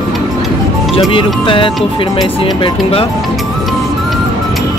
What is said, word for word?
जब ये रुकता है तो फिर मैं इसी में बैठूँगा।